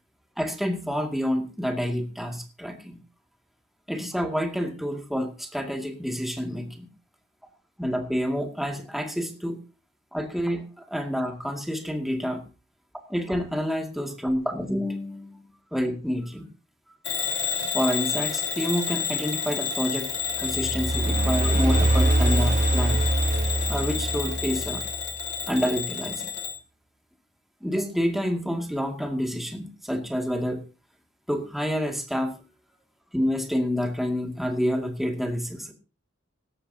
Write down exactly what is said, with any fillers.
extend far beyond the daily task tracking. It is a vital tool for strategic decision making. When the P M O has access to accurate and uh, consistent data, it can analyze those trends very neatly. For insights, P M O can identify the project consistency require more effort than the plan, uh, which road is uh, underutilized. This data informs long-term decisions, such as whether to hire a staff, invest in the training, or reallocate the resources.